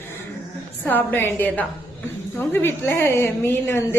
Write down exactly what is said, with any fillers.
சாப்பிட வேண்டியதுதான். உங்க வீட்டுல மீன் வந்து